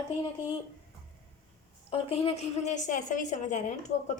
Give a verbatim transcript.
कहीं ना कहीं और कहीं ना कहीं मुझे इससे ऐसा भी समझ आ रहा है तो वो